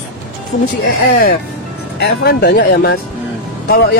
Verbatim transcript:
Fungsi E F, E F kan banyak ya mas. Hmm. Kalau yang